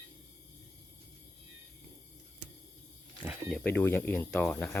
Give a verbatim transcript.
เดี๋ยวไปดูอย่างอื่นต่อนะครับ